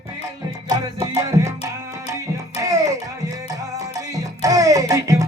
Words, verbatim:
கரசியரே Mariamma ஏ Kaliyamma